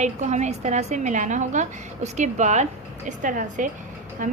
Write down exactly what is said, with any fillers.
Side को हमें इस तरह से मिलाना होगा। उसके बाद इस तरह से हमें